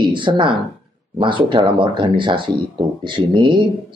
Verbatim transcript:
senang masuk dalam organisasi itu. Di sini